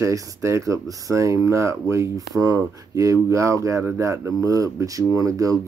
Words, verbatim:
Chase and stack up the same knot. Where you from? Yeah, we all got it out the mud, but you wanna go